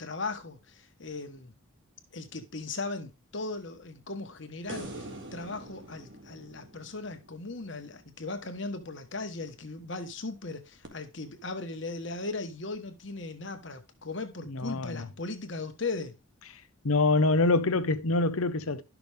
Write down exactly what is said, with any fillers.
trabajo, eh, el que pensaba en todo lo, en cómo generar trabajo al, a la persona común, al, al que va caminando por la calle, al que va al súper, al que abre la heladera y hoy no tiene nada para comer por no, culpa no. de las políticas de ustedes. No, no, no lo creo que, no lo creo que sea